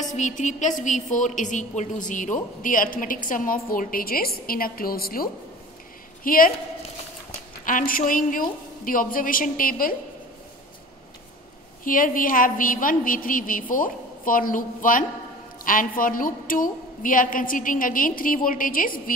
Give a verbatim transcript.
V three plus V four is equal to zero. The arithmetic sum of voltages in a closed loop. Here I am showing you the observation table. Here we have V one, V three, V four for loop one, and for loop two we are considering again three voltages,